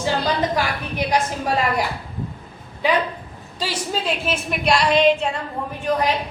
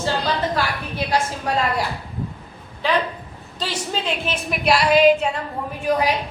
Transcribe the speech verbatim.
संबंध काकी के का सिंबल आ गया। डन। तो इसमें देखिए इसमें क्या है, जन्मभूमि जो है